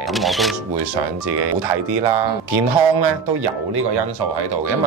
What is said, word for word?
咁我都會想自己好睇啲啦。健康咧都有呢個因素喺度嘅，因為